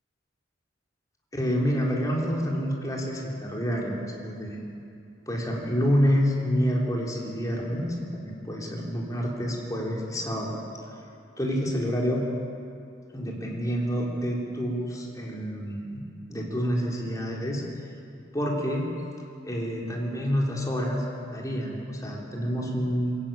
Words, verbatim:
Eh, mira, en realidad nosotros tenemos clases interdiarias, es de- puede ser lunes, miércoles y viernes, y también puede ser martes, jueves y sábado. Tú eliges el horario dependiendo de tus, em, de tus necesidades, porque eh, también nuestras horas varían. O sea, tenemos un